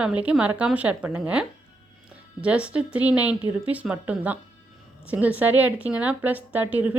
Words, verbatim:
ஃபேமிலிக்கு மறக்காமல் ஷேர் பண்ணுங்கள். ஜஸ்ட்டு த்ரீ நைன்ட்டி ருபீஸ் மட்டும்தான். சிங்கிள் சாரீ எடுத்திங்கன்னா ப்ளஸ் தேர்ட்டி ருபீஸ்